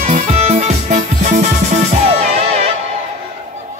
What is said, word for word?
(no speech)